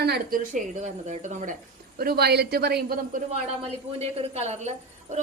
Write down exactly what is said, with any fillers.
അടുത്തൊരു ഷെയ്ഡ് വരുന്നത് കേട്ടോ. നമ്മുടെ ഒരു വയലറ്റ് പറയുമ്പോൾ നമുക്കൊരു വാടാമല്ലിപ്പൂവിന്റെ ഒക്കെ ഒരു കളറിൽ ഒരു